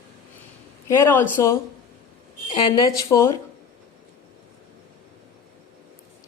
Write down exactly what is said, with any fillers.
Here also N H four,